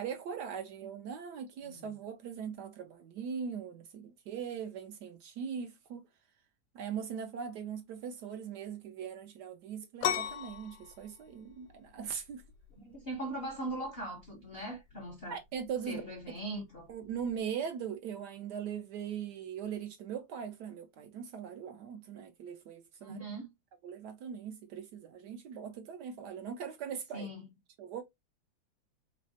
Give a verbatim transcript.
Teria coragem. Eu, não, aqui eu só vou apresentar o trabalhinho, não sei o quê, vem científico. Aí a mocinha falou, ah, teve uns professores mesmo que vieram tirar o visto. Eu falei, exatamente, só isso aí, não vai nada. Tem comprovação do local, tudo, né? Pra mostrar É todos os ser do evento. No medo, eu ainda levei olerite do meu pai. Eu falei, ah, meu pai tem um salário alto, né? Que ele foi funcionário. Uhum, Eu vou levar também, se precisar. A gente bota também. Falar, olha, eu não quero ficar nesse país. sim. Eu vou.